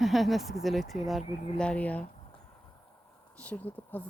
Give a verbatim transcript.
Nasıl güzel ötüyorlar bülbüller ya. Şurada da pazar.